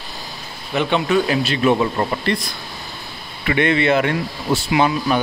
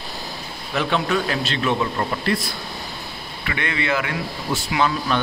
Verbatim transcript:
Welcome to M G Global Properties. Today we are in Usman Nagar